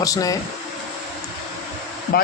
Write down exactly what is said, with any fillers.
प्रश्न है